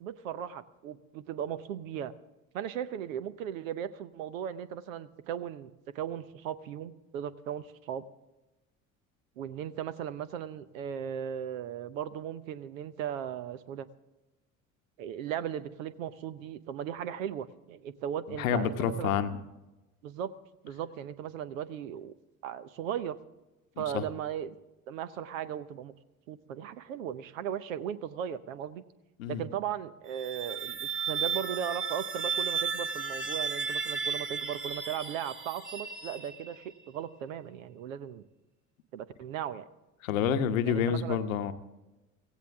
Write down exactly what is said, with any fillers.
بتفرحك وبتبقى مبسوط بيها. فانا شايف ان ال- ممكن الايجابيات في الموضوع ان انت مثلا تكون تكون صحاب فيهم، تقدر تكون صحاب. وان انت مثلا مثلا آه، برضو ممكن ان انت اسمه ده اللعبه اللي بتخليك مبسوط دي، طب ما دي حاجه حلوه يعني. انت وات انت حاجة انت بترفع مثلا عنه. بالظبط بالظبط يعني انت مثلا دلوقتي صغير، صح. فلما لما يحصل حاجه وتبقى مبسوط فدي حاجه حلوه مش حاجه وحشه وانت صغير، فاهم قصدي؟ لكن مم. طبعا آه، السلبيات برضو ليها علاقه اكتر بقى كل ما تكبر في الموضوع. يعني انت مثلا كل ما تكبر كل ما تلعب لاعب تعصبك، لا ده كده شيء غلط تماما يعني، ولازم تبقى تمنعه يعني. خلي بالك الفيديو يعني انت جيمز مثلا برضه